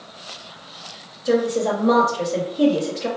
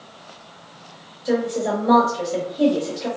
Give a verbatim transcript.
Sir, this is a monstrous and hideous extra...